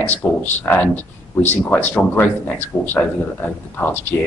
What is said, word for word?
exports, and we've seen quite strong growth in exports over the, over the past year.